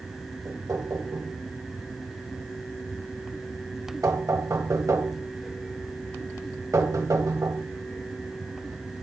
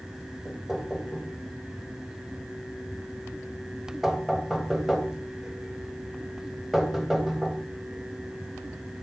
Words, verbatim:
(no speech)